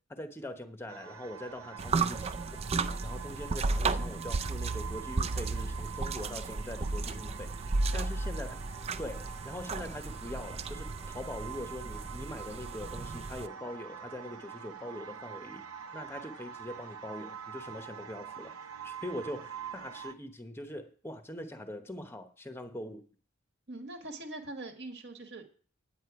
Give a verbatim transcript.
他再寄到柬埔寨来，然后我再到他仓库去缴，然后中间这个航路上我就要付那个国际运费，就是从中国到柬埔寨的国际运费。但是现在对，然后现在他就不要了，就是淘宝如果说你你买的那个东西它有包邮，它在那个九十九包邮的范围里，那他就可以直接帮你包邮，你就什么钱都不要付了。所以我就大吃一惊，就是哇，真的假的这么好线上购物？嗯，那他现在他的运输就是